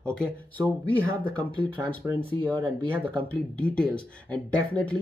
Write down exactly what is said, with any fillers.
Okay, so we have the complete transparency here and we have the complete details, and definitely